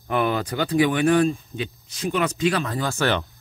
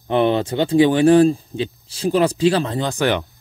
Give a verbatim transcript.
어, 저 같은 경우에는 이제 신고 나서 비가 많이 왔어요.